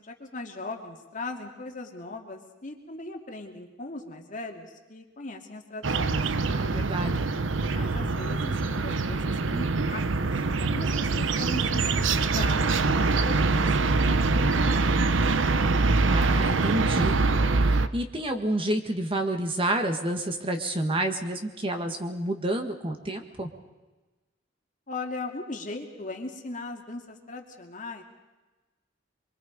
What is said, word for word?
já que os mais jovens trazem coisas novas e também aprendem com os mais velhos que conhecem as tradições. Verdade. Mas às vezes, mudanças muito rápidas e as pessoas podem se adaptar ou resistir Entendi. E tem algum jeito de valorizar as danças tradicionais, mesmo que elas vão mudando com o tempo? Olha, um jeito é ensinar as danças tradicionais